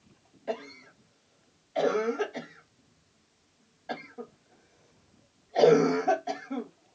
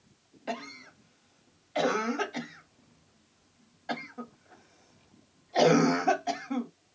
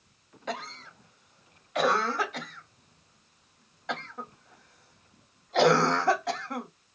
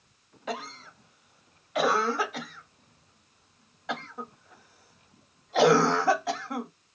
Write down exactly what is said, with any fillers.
(no speech)